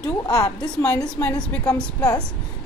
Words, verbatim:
two r. This minus minus becomes plus.